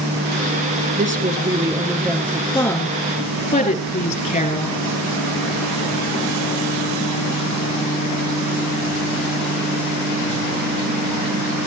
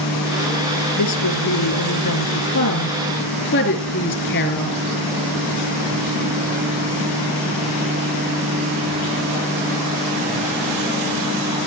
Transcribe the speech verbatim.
This was really only done for fun, but it pleased Carol.